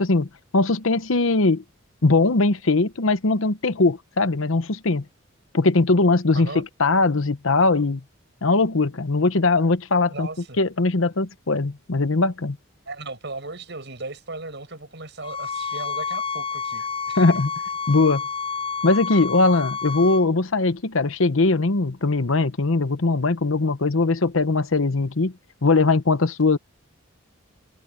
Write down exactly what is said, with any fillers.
assim, é um suspense bom, bem feito, mas que não tem um terror, sabe? Mas é um suspense. Porque tem todo o lance dos Aham. infectados e tal, e é uma loucura, cara. Não vou te dar, não vou te falar tanto, Nossa. porque, pra não te dar tanto spoiler, mas é bem bacana. É, não, pelo amor de Deus, não dá spoiler não, que eu vou começar a assistir ela daqui a pouco aqui. Boa. Mas aqui, ô Alan, eu vou, eu vou sair aqui, cara. Eu cheguei, eu nem tomei banho aqui ainda. Eu vou tomar um banho, comer alguma coisa. Vou ver se eu pego uma sériezinha aqui. Vou levar em conta a sua